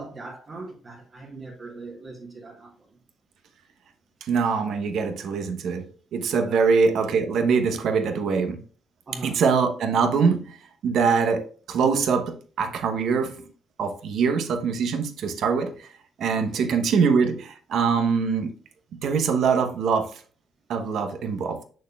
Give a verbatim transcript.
Daft Punk, but I've never li- listened to that album. No, man, you get to listen to it. It's a very okay. Let me describe it that way. Uh-huh. It's a an album that close up a career f- of years of musicians to start with, and to continue with. Um, there is a lot of love, of love involved.